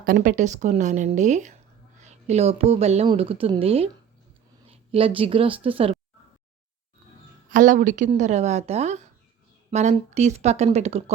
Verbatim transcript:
పక్కన పెట్టేసుకున్నానండి. ఈలోపు బెల్లం ఉడుకుతుంది. ఇలా జిగురు వస్తే సరి అలా ఉడికిన తర్వాత మనం తీసి పక్కన పెట్టుకు